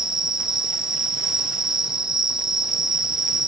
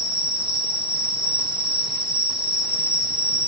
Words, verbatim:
(no speech)